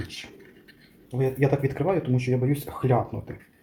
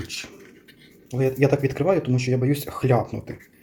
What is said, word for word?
Але я, я так відкриваю, тому що я боюсь хляпнути.